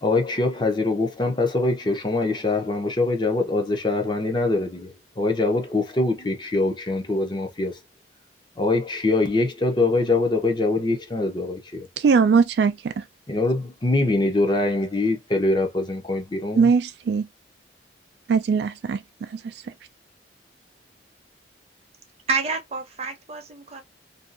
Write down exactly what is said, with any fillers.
آقای کیا پذیرو گفتم پس آقای کیا شما اگه شهروند باشه آقای جواد آدز شهروندی نداره دیگه. آقای جواد گفته بود توی کیا و کیان تو بازی مافیاست. آقای کیا یک داد به آقای جواد، آقای جواد یک نداد به آقای کیا. کیا متشکرم. اینا رو میبینید و رأی میدید، پلیر رو بازی میکنید بیرون. مرسی. از این لحظه اکت نظر سپید. اگر با فکت بازی میکنه